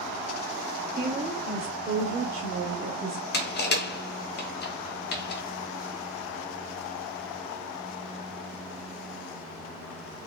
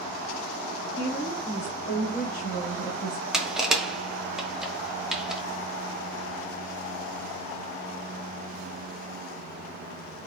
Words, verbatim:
Feeling is overjoyed at this.